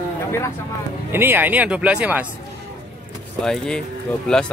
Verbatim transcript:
Yang merah sama ini ya, ini yang dua belas ya Mas. Wah, ini dua belas